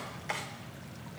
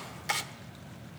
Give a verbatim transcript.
(no speech)